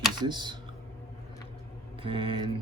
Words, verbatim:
pieces. And